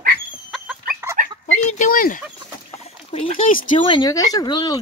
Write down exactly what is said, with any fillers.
What are you doing? What are you guys doing? You guys are really little